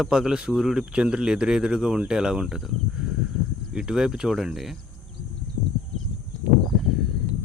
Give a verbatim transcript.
పగలు సూర్యుడు చంద్రులు ఎదురెదురుగా ఉంటే ఎలా ఉంటుందో ఇటువైపు చూడండి.